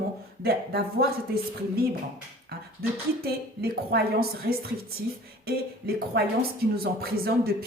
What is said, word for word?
d'avoir cet esprit libre, hein, de quitter les croyances restrictives et les croyances qui nous emprisonnent depuis